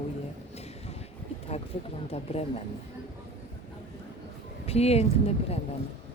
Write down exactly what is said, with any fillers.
I tak wygląda Bremen. Piękny Bremen.